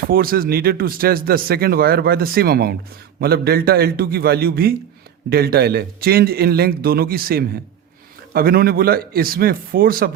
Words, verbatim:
Force is needed to stretch the second wire by the same amount, मतलब delta L two की value भी delta L है, change in length दोनों की same है। अब इन्होंने बोला इसमें फोर्स